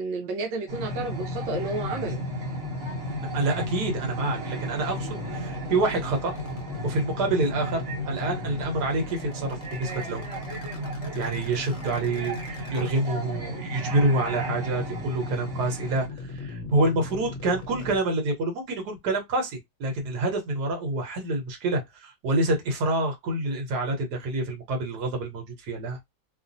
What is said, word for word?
إن البني آدم يكون اعترف بالخطأ اللي هو عمله. لأ أكيد أنا معك، لكن أنا أقصد في واحد خطأ وفي المقابل الآخر الآن الأمر عليه كيف يتصرف بالنسبة له، يعني يشد عليه، يرغمه، يجبره على حاجات، يقول له كلام قاسي. لا، هو المفروض كان كل كلام الذي يقوله ممكن يكون كلام قاسي، لكن الهدف من وراءه هو حل المشكلة وليست إفراغ كل الانفعالات الداخلية في المقابل الغضب الموجود فيها. لا.